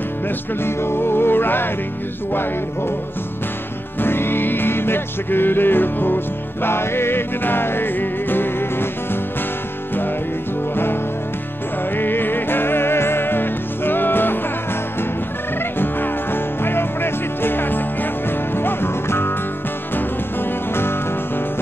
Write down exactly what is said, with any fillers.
Mescalino riding his white horse. Free Mexican Air Force flying tonight. Flying so high, flying so high. Hay hombres y chicas.